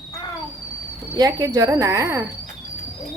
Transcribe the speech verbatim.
ಯಾಕೆ ಜ್ವರನಾ?